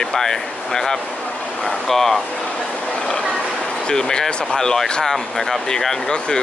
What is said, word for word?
ไปนะครับก็คือไม่ใช่สะพานลอยข้ามนะครับอีกอันก็คือ